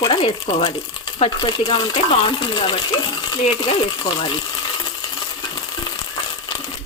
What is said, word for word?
కూడా వేసుకోవాలి. పచ్చి పచ్చిగా ఉంటే బాగుంటుంది కాబట్టి లేట్గా వేసుకోవాలి.